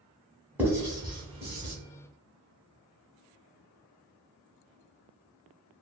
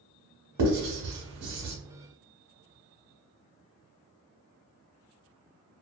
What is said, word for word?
(no speech)